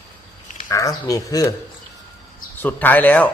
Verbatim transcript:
อ่ะนี่คือสุดท้ายแล้ว